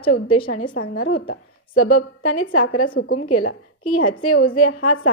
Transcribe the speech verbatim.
च्या उद्देशाने सांगणार होता. सबब त्याने चाकरास हुकूम केला की ह्याचे ओझे हा